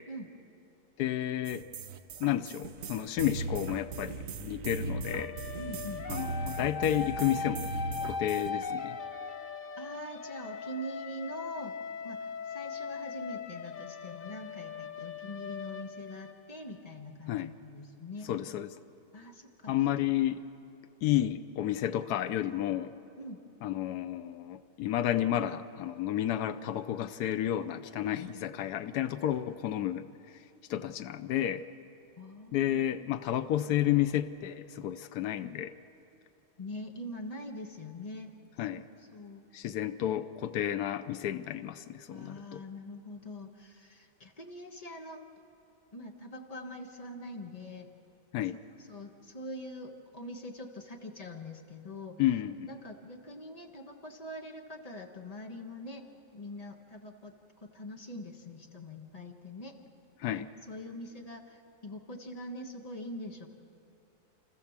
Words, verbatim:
でなんでしょう、その趣味嗜好もやっぱり似てるので、あの大体行く店も固定ですね。ああ、じゃあお気に入りの、まあ、最初は初めてだとしても何回か行ってお気に入りのお店があってみたいな感じなんですね。そうですそうです。ああ、そっか。あんまりいいお店とかよりも、あのいまだにまだあの飲みながらタバコが吸えるような汚い居酒屋みたいなところを好む人たちなんで、で、まあ、タバコ吸える店ってすごい少ないんで、ね、今ないですよね。はい、そう。自然と固定な店になりますね、そうなると。ああ、なるほど。逆に私、あの、まあ、タバコあまり吸わないんで、はい。そう、そういうお店ちょっと避けちゃうんですけど、うん。なんか逆にね、タバコ吸われる方だと周りもね、みんなタバコこう楽しんで吸う人もいっぱいいてね、はい。そういうお店が居心地がね、すごいいいんでしょう。